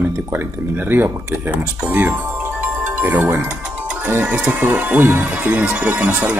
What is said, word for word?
cuarenta mil arriba porque ya hemos perdido. Pero bueno, eh, este juego, uy, aquí bien, espero que no salga.